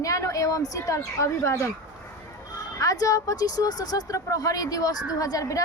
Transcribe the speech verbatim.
न्यानो एवं शीतल अभिवादन। आज पच्चीसवां सशस्त्र प्रहरी दिवस दो हजार